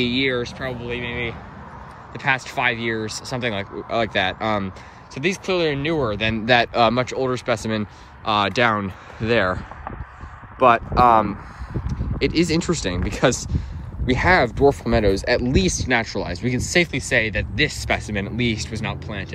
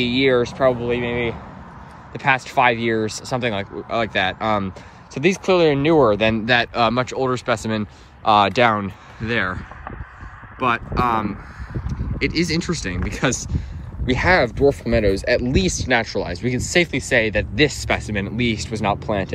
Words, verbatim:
years, probably maybe the past five years, something like like that. Um, so these clearly are newer than that uh, much older specimen uh, down there. But um, it is interesting because we have dwarf palmettos at least naturalized. We can safely say that this specimen at least was not planted.